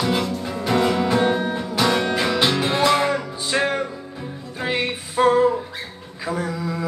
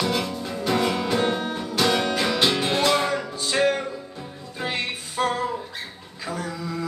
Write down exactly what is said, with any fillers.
One, two, three, four, coming.